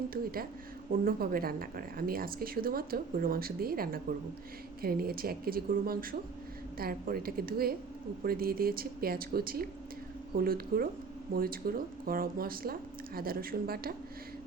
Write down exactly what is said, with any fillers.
কিন্তু এটা অন্যভাবে রান্না করে। আমি আজকে শুধুমাত্র গরু মাংস দিয়েই রান্না করব। এখানে নিয়েছি এক কেজি গরু মাংস, তারপর এটাকে ধুয়ে উপরে দিয়ে দিয়েছি পেঁয়াজ কুচি, হলুদ গুঁড়ো, মরিচ গুঁড়ো, গরম মশলা, আদা রসুন বাটা,